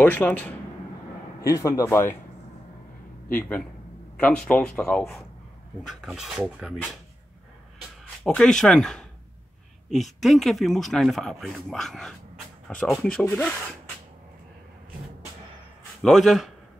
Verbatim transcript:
Deutschland, Hilfen dabei. Ich bin ganz stolz darauf und ganz froh damit. Okay Sven, ich denke, wir müssen eine Verabredung machen. Hast du auch nicht so gedacht? Leute,